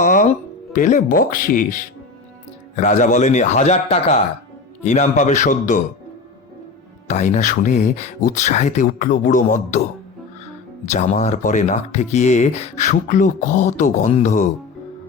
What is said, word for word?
পেলে বকশিস। রাজা বলেন, হাজার টাকা ইনাম পাবে সদ্য। তাই না শুনে উৎসাহেতে উঠল বুড়ো মদ্য। জামার পরে নাক ঠেকিয়ে শুকলো কত গন্ধ।